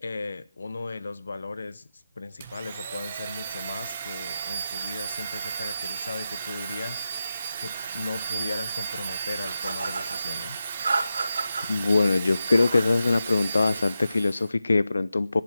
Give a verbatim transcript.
eh, uno de los valores principales que pueden ser mucho más, que en su vida siempre se caracterizaba y que tú dirías que no pudieras comprometer al tema de la decisión. Bueno, yo creo que esa es una pregunta bastante filosófica y de pronto un poco